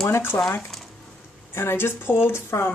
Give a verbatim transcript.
one o'clock, and I just pulled from